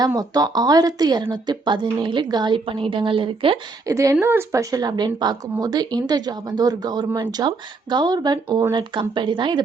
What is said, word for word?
மொத்தம் ஆயிரத்தி இரநூத்தி பதினேழு காலி பணியிடங்கள் இருக்குது. இது என்ன ஒரு ஸ்பெஷல் அப்படின்னு பார்க்கும்போது இந்த ஜாப் வந்து ஒரு government job, government owned company தான். இது